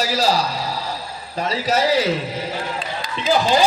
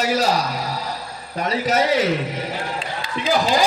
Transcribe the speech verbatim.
टाळी काय ठीक आहे हो